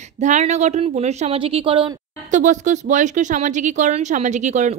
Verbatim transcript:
ধারণা গঠন, পুনঃসামাজিকীকরণ, প্রাপ্তবয়স্ক বয়স্ক সামাজিকীকরণ, সামাজিকীকরণ